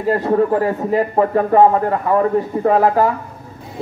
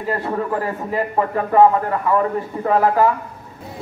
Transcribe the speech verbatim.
থেকে শুরু করে সিলেট পর্যন্ত আমাদের হাওর বেষ্টিত এলাকা